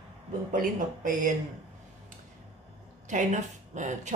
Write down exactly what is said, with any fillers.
เมืองปารีสเราเป็นไชน่า